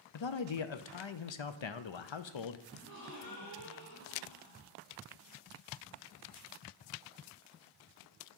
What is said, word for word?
That idea of tying himself down to a household